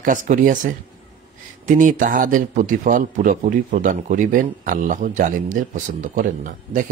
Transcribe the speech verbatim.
কাজ করিয়াছে তিনি তাহাদের প্রতিফল পুরোপুরি প্রদান করিবেন। আল্লাহ জালিমদের পছন্দ করেন না। দেখেন